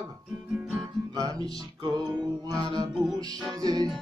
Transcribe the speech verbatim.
ממשיכו על הבוש הזה